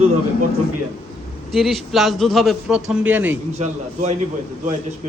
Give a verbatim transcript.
দুধ হবে প্রথম বিয়া তিরিশ প্লাস দুধ হবে প্রথম বিয়া নেই ইনশাআল্লাহ দোয়াই নিব দোয়াই টেস্ট